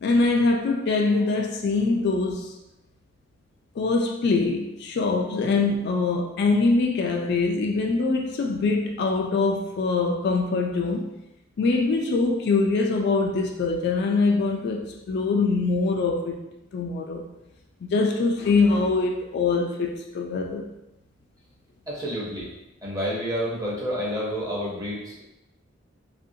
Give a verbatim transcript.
And I have to tell you that seeing those cosplay shops and uh, anime cafes, even though it's a bit out of uh, comfort zone, made me so curious about this culture, and I want to explore more of it tomorrow, just to see how it all fits together. Absolutely. And while we are on culture, I love our breeds